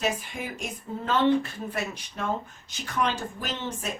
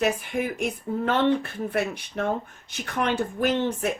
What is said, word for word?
Des Who is non-conventional. She kind of wings it